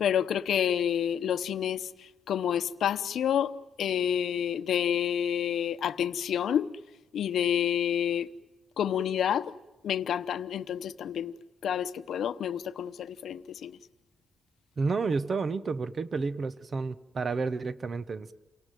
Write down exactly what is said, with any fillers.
pero creo que los cines como espacio eh, de atención y de comunidad me encantan. Entonces también cada vez que puedo me gusta conocer diferentes cines. No, y está bonito porque hay películas que son para ver directamente en